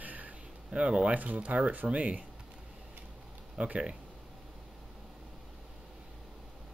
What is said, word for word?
Oh, the life of a pirate for me. Okay.